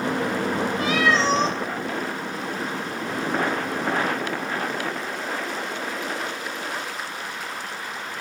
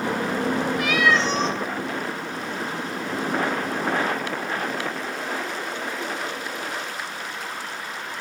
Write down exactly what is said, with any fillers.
(no speech)